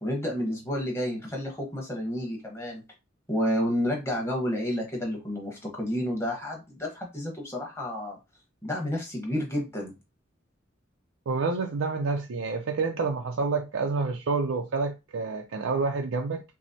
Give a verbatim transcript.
ونبدأ من الأسبوع اللي جاي نخلي أخوك مثلا يجي كمان و- ونرجع جو العيلة كده اللي كنا مفتقدينه. ده حد ده في حد ذاته بصراحة دعم نفسي كبير جدا. بمناسبة الدعم النفسي، يعني فاكر انت لما حصل لك أزمة في الشغل وخالك آه، كان أول واحد جنبك؟